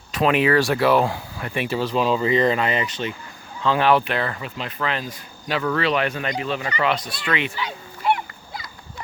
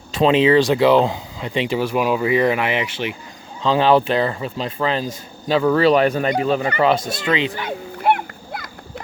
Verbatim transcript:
twenty years ago, I think there was one over here, and I actually hung out there with my friends, never realizing I'd be living across the street.